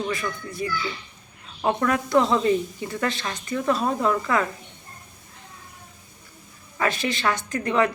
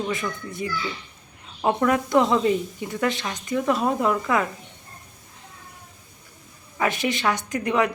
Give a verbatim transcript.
শক্তি জিতবে। অপরাধ তো হবেই, কিন্তু তার শাস্তিও তো হওয়া দরকার। আর সেই শাস্তি দেওয়ার